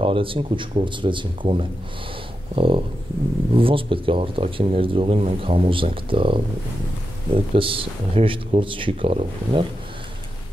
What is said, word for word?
Արեցինք ու չկորցրեցինք ունե։ Ոնց պետք է արտաքին ներդրողին մենք համոզենք, դա այդպես հեշտ գործ չի կարող լինել։